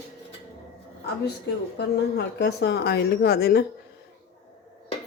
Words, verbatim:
अब इसके ऊपर ना हल्का सा ऑयल लगा देना।